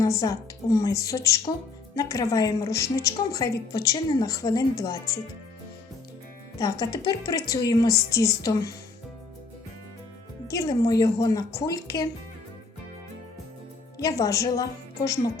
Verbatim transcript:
назад у мисочку, накриваємо рушничком, хай відпочине на хвилин двадцять. Так, а тепер працюємо з тістом. Ділимо його на кульки. Я важила кожну